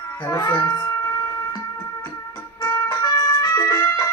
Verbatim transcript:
Hello friends.